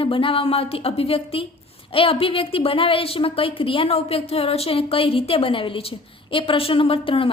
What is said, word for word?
બનાવવામાં આવતી અભિવ્યક્તિ, એ અભિવ્યક્તિ બનાવેલી છે એમાં કઈ ક્રિયાનો ઉપયોગ થયેલો છે અને કઈ રીતે બનાવેલી છે, એ પ્રશ્ન નંબર ત્રણ માં